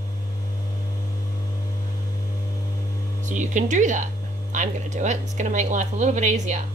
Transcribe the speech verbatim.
So you can do that. I'm going to do it. It's going to make life a little bit easier.